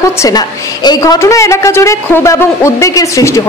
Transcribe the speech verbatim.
হচ্ছে না। এই ঘটনা এলাকা জুড়ে ক্ষোভ এবং উদ্বেগের সৃষ্টি